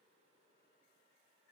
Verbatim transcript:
(no speech)